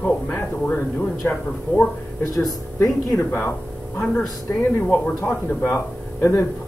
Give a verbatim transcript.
difficult math that we're going to do in chapter four is just thinking about, understanding what we're talking about, and then